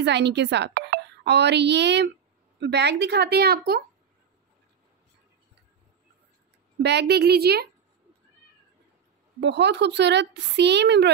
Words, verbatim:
Designing के साथ। और ये बैग दिखाते हैं आपको, बैग देख लीजिए, बहुत खूबसूरत सेम एम्ब्रॉयडरी